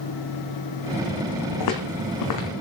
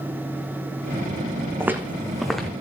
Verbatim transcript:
(no speech)